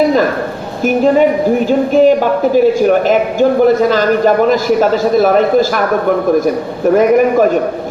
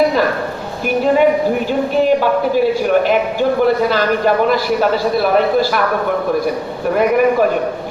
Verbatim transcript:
না, তিনজনের দুইজনকে বাঁধতে পেরেছিল, একজন বলেছেন আমি যাব না, সে তাদের সাথে লড়াই করে শাহাদত বরণ করেছেন। তো রয়ে গেলেন কয়জন?